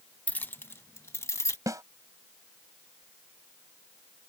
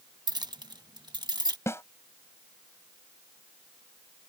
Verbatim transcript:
(no speech)